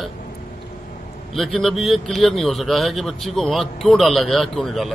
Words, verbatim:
लेकिन अभी ये क्लियर नहीं हो सका है कि बच्ची को वहां क्यों डाला गया, क्यों नहीं डाला